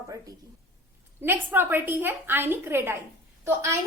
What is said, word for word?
Property की। Next property है आयनिक radii. तो आयनिक